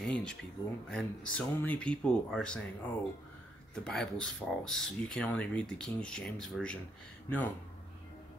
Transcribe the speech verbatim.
change, people. And so many people are saying, oh, the Bible's false. You can only read the King James Version. No.